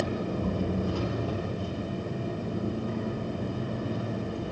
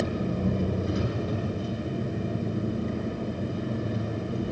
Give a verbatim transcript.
(no speech)